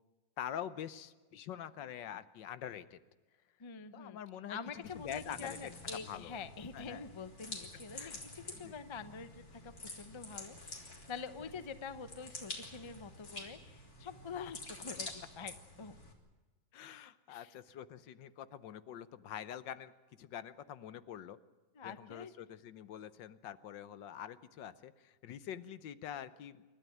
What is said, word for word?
তারাও বেশ ভীষণ আকারে আরকি আন্ডাররেটেড। হুম, তো হুম। আমার মনে হয় আমার কিছু, কাছে কিছু মনে হয় ব্যান্ড কি জানেন? আন্ডাররেটেড থাকা এই ভালো। হ্যাঁ, হ্যাঁ, এইটাই হ্যাঁ। আমি বলতে নিয়েছিলাম যে কিছু, কিছু ব্যান্ড আন্ডাররেটেড থাকা প্রচন্ড ভালো। তাহলে ওই যে যেটা হতো ওই শ্রুতি সেনের মতো করে সবগুলো নষ্ট করে দিত একদম। আচ্ছা, স্রোতস্বিনীর কথা মনে পড়ল তো ভাইরাল গানের কিছু গানের কথা মনে পড়ল। যেরকম আচ্ছা। ধরো স্রোতস্বিনী বলেছেন, তারপরে হলো আরো কিছু আছে। রিসেন্টলি যেইটা আরকি